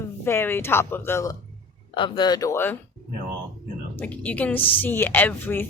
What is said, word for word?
very top of the of the door. Yeah, well, you know. Like, you can see everything.